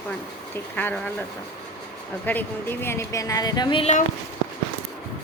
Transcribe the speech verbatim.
પણ તે ખારો હાલો તો ઘડીક હું દિવ્યાની બેન આરે રમી લઉં.